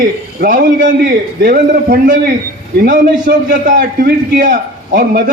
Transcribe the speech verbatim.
राहुल गांधी, देवेंद्र फडणवीस, इन्होंने शोक जता ट्वीट किया और मदद